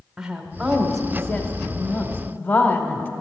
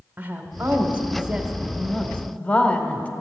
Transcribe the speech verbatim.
I have always possessed the most violent